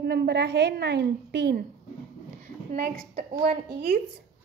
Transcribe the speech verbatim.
Number आहे nineteen. Next one is